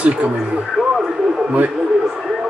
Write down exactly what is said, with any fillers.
C'est quand même. Ouais.